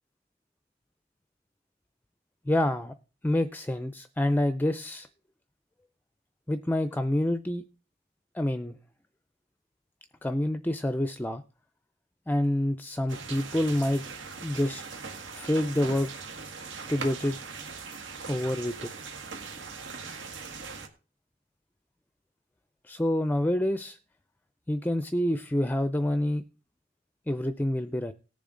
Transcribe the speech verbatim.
Yeah, makes sense. And I guess with my community, I mean, community service law, and some people might just fake the work to get it over with it. So nowadays, you can see if you have the money, everything will be right.